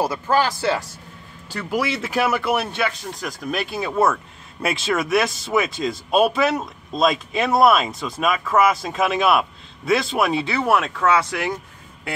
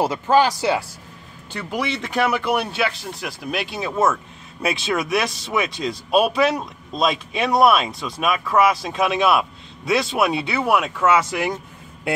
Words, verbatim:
The process to bleed the chemical injection system, making it work. Make sure this switch is open, like in line, so it's not crossed and cutting off. This one, you do want it crossing